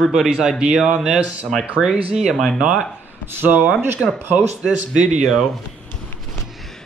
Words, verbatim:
everybody's idea on this. Am I crazy? Am I not? So I'm just gonna post this video